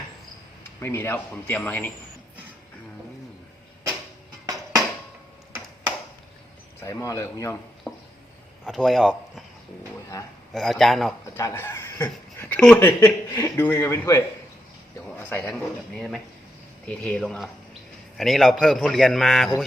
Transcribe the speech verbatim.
ไม่มีแล้วผมเตรียมมาแค่นี้ใส่หม้อเลยคุณผู้ชมเอาถ้วยออกโอ้ยฮะเอาจานออกเอาจานถ้วยดูยังไงเป็นถ้วยเดี๋ยวผมเอาใส่ทั้งแบบนี้ได้ไหมเทๆลงเอาอันนี้เราเพิ่มทุเรียนมาคุณผู้ชม